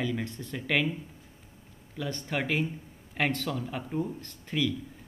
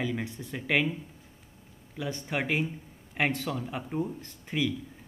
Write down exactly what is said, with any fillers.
elements. So ten plus thirteen and so on up to three.